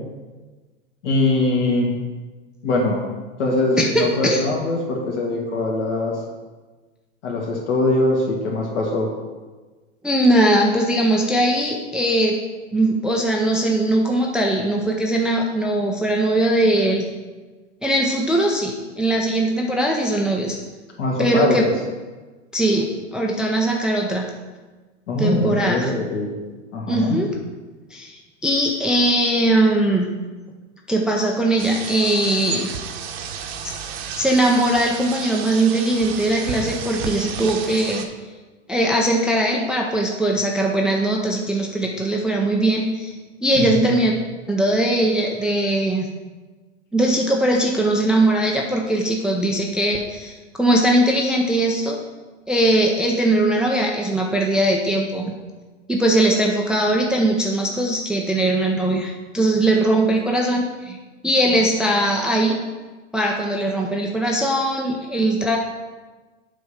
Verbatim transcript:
Y bueno, entonces no fueron hombres porque se dedicó a las, a los estudios y qué más pasó. Nada, pues digamos que ahí, eh, mm, o sea, no sé, no como tal, no fue que se na- no fuera novio de él. En el futuro sí, en la siguiente temporada sí son novios, Ah, son pero que varias. sí, ahorita van a sacar otra Oh, ok. temporada. Ajá. Ujú. Y eh, um, ¿qué pasa con ella? Eh, se enamora del compañero más inteligente de la clase porque ella se tuvo que eh, acercar a él para pues, poder sacar buenas notas y que en los proyectos le fuera muy bien. Y ella se termina Mm, enamorando de ella, de, del chico, pero el chico no se enamora de ella porque el chico dice que como es tan inteligente y esto, eh, el tener una novia es una pérdida de tiempo. Y pues él está enfocado ahorita en muchas más cosas que tener una novia. Entonces le rompe el corazón y él está ahí para cuando le rompen el corazón, él trata